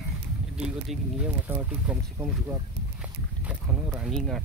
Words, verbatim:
এদিক ওদিক নিয়ে মোটামুটি কমসে কম রুয়া এখনো রানিং আছে।